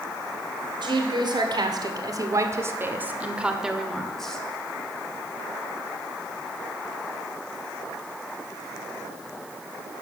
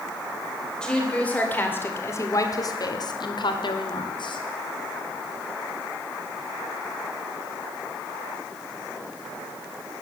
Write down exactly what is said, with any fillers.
Jude grew sarcastic as he wiped his face and caught their remarks.